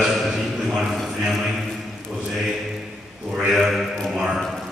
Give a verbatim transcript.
Particularly one for the family, Jose, Gloria, Omar.